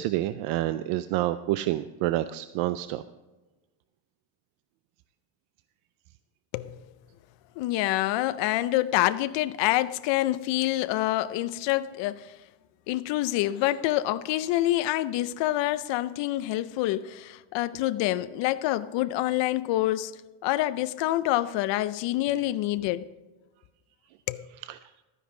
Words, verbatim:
yesterday and is now pushing products non-stop. Yeah, and uh, targeted ads can feel uh, instruct uh, intrusive, but uh, occasionally I discover something helpful uh, through them, like a good online course or a discount offer I genuinely needed.